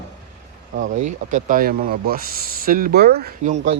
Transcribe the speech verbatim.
Okay, akyat tayo mga boss. Silver yung kanya.